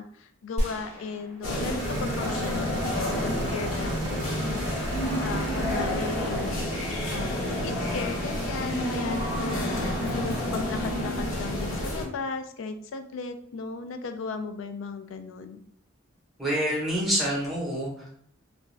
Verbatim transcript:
gawain 'no, meron ka bang mga gano'ng self-care routine, ah, maraming, um, skincare ganyan, ayan, tulad ng maglakad-lakad lang sa labas kahit saglit 'no, nagagawa mo ba yung mga gano'n? Well, minsan oo.